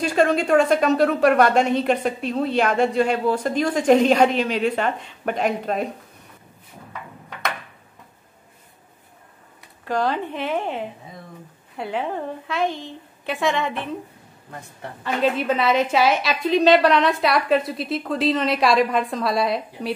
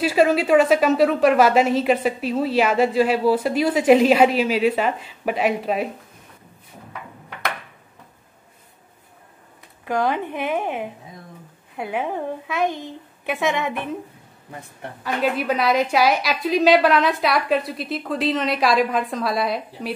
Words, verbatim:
कोशिश करूंगी थोड़ा सा कम करूं, पर वादा नहीं कर सकती हूँ। ये आदत जो है वो सदियों से चली आ रही है मेरे साथ, बट आई विल ट्राई। कौन है? हेलो, हाय, कैसा रहा दिन? मस्त। अंगद जी बना रहे चाय। एक्चुअली मैं बनाना स्टार्ट कर चुकी थी, खुद ही इन्होंने कार्यभार संभाला है।